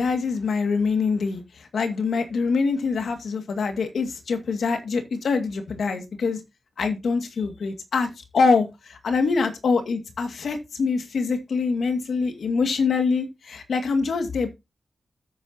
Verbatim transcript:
Guys, is my remaining day. Like the my, the remaining things I have to do for that day, it's jeopardized. It's already jeopardized because I don't feel great at all. And I mean at all. It affects me physically, mentally, emotionally. Like I'm just there